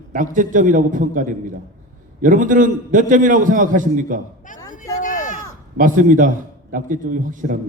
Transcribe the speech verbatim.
낙제점이라고 평가됩니다. 여러분들은 몇 점이라고 생각하십니까? 맞습니다. 낙제점이 확실합니다.